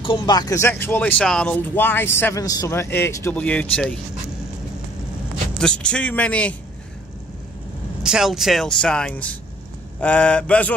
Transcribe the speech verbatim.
come back as ex-Wallace Arnold Y seven Summer H W T. There's too many telltale signs. Uh, but as well